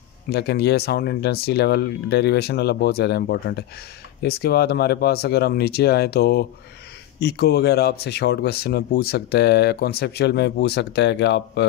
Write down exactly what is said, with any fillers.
लेकिन ये sound intensity level derivation वाला बहुत ज़्यादा इंपॉर्टेंट है। इसके बाद हमारे पास अगर हम नीचे आएँ तो इको वगैरह आपसे शॉर्ट क्वेश्चन में पूछ सकता है, कॉन्सेप्चुअल में पूछ सकता है कि आप